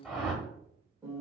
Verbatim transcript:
(no speech)